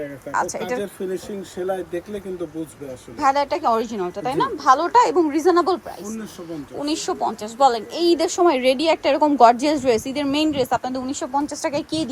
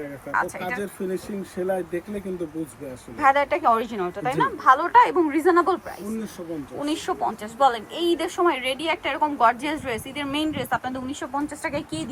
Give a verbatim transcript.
আচ্ছা এটার ফিনিশিং সেলাই দেখলে কিন্তু বুঝবে আসলে ভাই এটা কি অরিজিনালটা তাই না ভালোটা এবং রিজনেবল প্রাইস উনিশশো পঞ্চাশ বলেন এই ঈদের সময় রেডি একটা এরকম গর্জিয়াস ড্রেস ঈদের মেইন ড্রেস আপনাদের উনিশশো পঞ্চাশ টাকায় কি